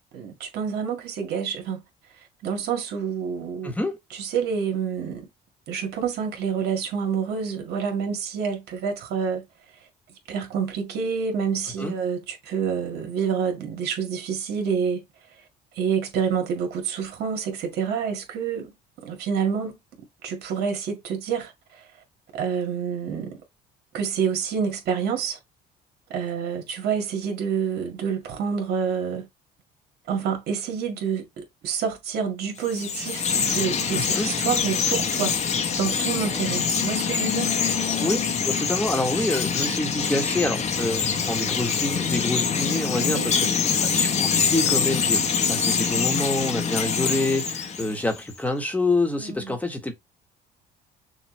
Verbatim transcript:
Heu, tu penses vraiment que c'est gâche enfin, dans le sens où, Mmh mh. tu sais les, mmh, je pense, hein, que les relations amoureuses, voilà, même si elles peuvent être, heu, hyper compliquées, même Mmh si, mh. heu, tu peux, heu, vivre d des choses difficiles et et expérimenter beaucoup de souffrances et cetera. Est-ce que, finalement, tu pourrais essayer de te dire, hem, que c'est aussi une expérience? Heu, tu vois, essayer de de le prendre, heu, enfin, essayer de, heu, sortir du positif de de cette Mmh mh. histoire, mais pour toi, dans ton intérêt. Tu vois ce que je veux dire? Oui, bah, totalement. Alors oui, heu, je me suis dit gâché, alors, heu, je prends des grosses guillemets des grosses guillemets, on va dire, parce que, bah, j'ai profité quand même, j'ai passé des bons moments, on a bien rigolé, heu, j'ai appris plein de choses aussi, parce qu'en Mmh. fait, j'étais